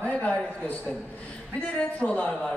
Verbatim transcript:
gayret gösterin. Bir de retrolar var.